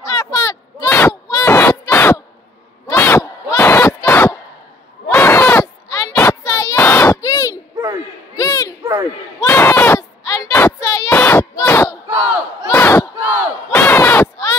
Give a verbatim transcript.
Our fun. Go, Warriors, go! Go, Warriors, go! Warriors, and that's a yellow green. Green. Warriors, and that's a yellow goal. Go, go, go. Warriors.